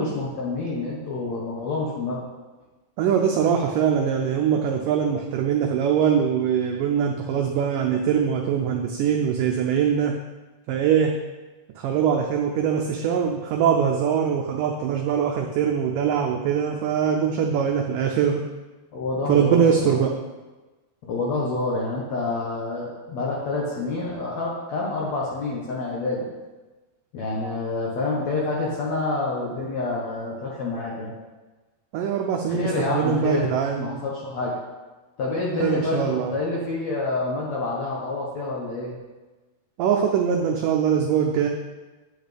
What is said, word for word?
مش مهتمين، انتوا الموضوع مش في دماغكم. ايوه، ده صراحه فعلا يعني هم كانوا فعلا محترميننا في الاول، وقلنا انتوا خلاص بقى يعني ترموا هتبقوا مهندسين وزي زمايلنا، فايه اتخرجوا على خير وكده. بس الشباب خدوها بهزار وخدوها بطناش بقى، لو اخر ترم ودلع وكده، فجم شدوا علينا في الاخر. هو ده فربنا هزار. يستر بقى. هو ده هزار يعني. انت بقالك ثلاث سنين، أه، كام، اربع سنين سنه اعدادي يعني، فاهم، جاي في اخر سنه والدنيا ترخم معاك يعني. ايوه، اربع سنين خير يا عم، مستحملين بقى يا خير، ما جدعان. حصلش حاجه. طب ايه خير الدنيا؟ ان شاء طيب كنت الله. قايل لي في آه، ماده بعدها هتعوض فيها ولا ايه؟ اه، فاضل ماده ان شاء الله الاسبوع الجاي.